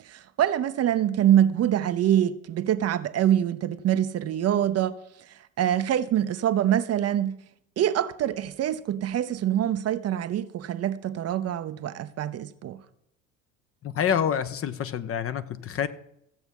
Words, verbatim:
والّا مثلًا كان مجهود عليك، بتتعب أوي وأنت بتمارس الرياضة، آآ خايف من إصابة مثلًا، إيه أكتر إحساس كنت حاسس إن هو مسيطر عليك وخلّاك تتراجع وتوقّف بعد أسبوع؟ الحقيقة هو إحساس الفشل ده، يعني أنا كنت خايف